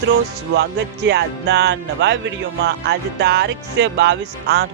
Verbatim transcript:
મિત્રો સ્વાગત છે આજના નવા વિડીયોમાં। आज तारीख से बाईस आठ